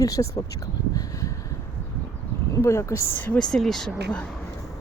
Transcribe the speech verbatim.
Більше з хлопчиками, бо якось веселіше було.